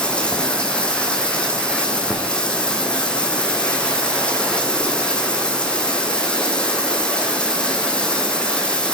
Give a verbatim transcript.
(no speech)